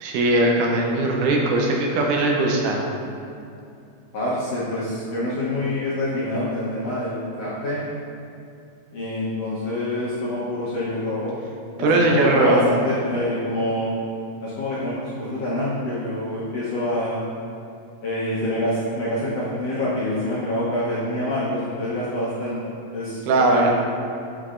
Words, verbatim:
Sí, el café es muy rico. ¿Usted qué café le gusta? Parce, pues yo no soy muy refinado en el tema del café, y entonces tomo puro serio rojo. Pero Así como señor tengo Rojo, bastante, eh, como no es como que tengo un presupuesto tan amplio, yo empiezo a, eh, se me gasta, me gasta el café muy rápido, encima que no hago café muy amargos, entonces gasto bastante. Entonces, claro.